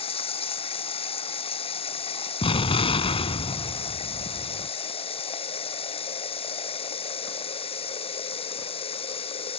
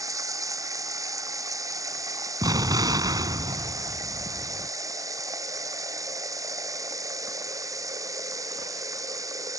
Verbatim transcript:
(no speech)